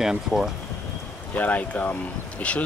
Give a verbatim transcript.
stand for? Yeah, like um, it should